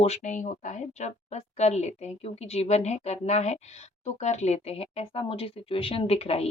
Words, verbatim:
होश नहीं होता है, जब बस कर लेते हैं क्योंकि जीवन है, करना है तो कर लेते हैं, ऐसा मुझे सिचुएशन दिख रही है।